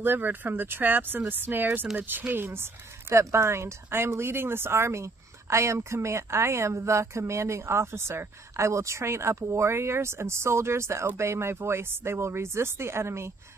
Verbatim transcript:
delivered from the traps and the snares and the chains that bind. I am leading this army. I am command I am the commanding officer. I will train up warriors and soldiers that obey my voice. They will resist the enemy